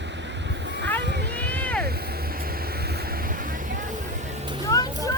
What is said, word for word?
I'm here. Don't shoot.